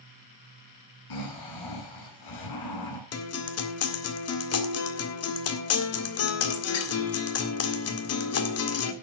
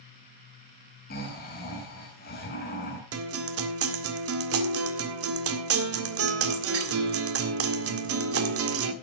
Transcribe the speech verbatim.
(no speech)